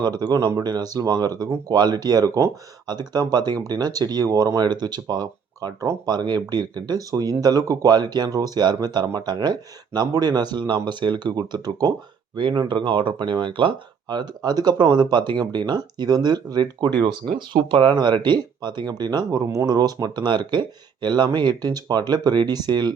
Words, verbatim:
வாங்குறதுக்கும் நம்மளுடைய நர்சரி வாங்குறதுக்கும் குவாலிட்டியாக இருக்கும். அதுக்கு தான் பார்த்திங்க அப்படின்னா செடியை ஓரமாக எடுத்து வச்சு பா காட்டுறோம் பாருங்கள் எப்படி இருக்குன்ட்டு. ஸோ இந்த அளவுக்கு குவாலிட்டியான ரோஸ் யாருமே தரமாட்டாங்க. நம்முடைய நர்சரியில் நாம் சேலுக்கு கொடுத்துட்ருக்கோம். வேணுன்றவங்க ஆர்டர் பண்ணி வாங்கிக்கலாம். அது அதுக்கப்புறம் வந்து பார்த்திங்க அப்படின்னா இது வந்து ரெட் கொடி ரோஸுங்க. சூப்பரான வெரைட்டி. பார்த்திங்க அப்படின்னா ஒரு மூணு ரோஸ் மட்டும்தான் இருக்குது. எல்லாமே எட்டு இன்ச் பாட்டில் இப்போ ரெடி சேல்